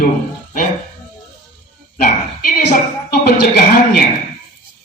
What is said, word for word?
Ya. Nah, ini satu pencegahannya.